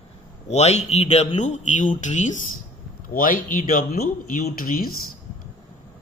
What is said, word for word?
Y E W yew trees, Y E W yew trees.